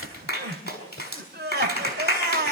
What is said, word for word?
(no speech)